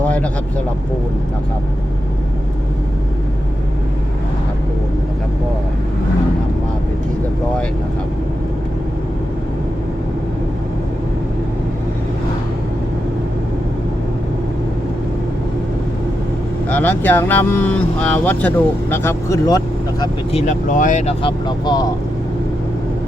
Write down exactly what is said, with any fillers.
ไว้นะครับสลับปูนนะครับนะครับปูนนะครับก็นำมาเป็นที่เรียบร้อยนะครับหลังจากนำวัสดุนะครับขึ้นรถนะครับเป็นที่เรียบร้อยนะครับเราก็